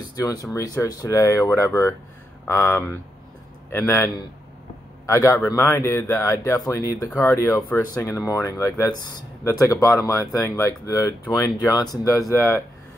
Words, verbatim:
Just doing some research today or whatever, um, and then I got reminded that I definitely need the cardio first thing in the morning. Like that's that's like a bottom line thing. Like the Dwayne Johnson does that.